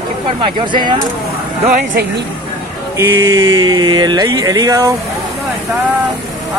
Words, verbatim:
¿Qué por mayor sea? dos en seis mil. ¿Y el, el hígado? No, está